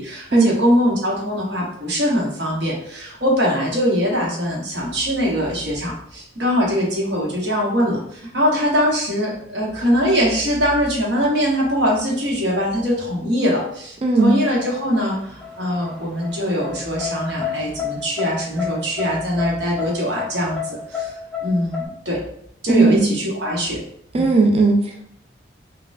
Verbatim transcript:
而且公共交通的话不是很方便。我本来就也打算想去那个雪场，刚好这个机会我就这样问了，然后他当时呃可能也是当着全班的面，他不好意思拒绝吧，他就同意了。嗯，同意了之后呢，呃我们就有说商量，哎怎么去啊，什么时候去啊，在那儿待多久啊，这样子。嗯，对，就有一起去滑雪。嗯嗯。